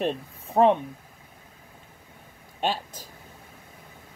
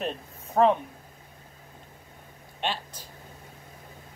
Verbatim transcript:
from at